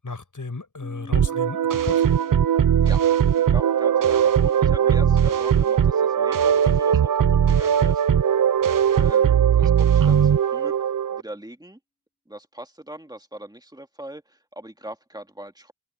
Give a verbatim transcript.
Nach dem, äh, Rausnehmen kaputt? Ja, ja, der der war kaputt. Ich habe mir erst Sorgen gemacht, dass das Main oder so was noch kaputt gegangen ist. Ähm, das konnte ich dann zum Glück widerlegen. Das passte dann, das war dann nicht so der Fall, aber die Grafikkarte war halt Schrott.